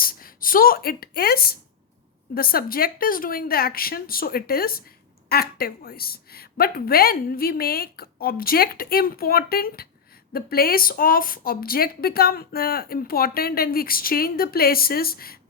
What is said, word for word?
So it is, the subject is doing the action, so it is active voice. But when we make object important, the place of object become uh, important and we exchange the places,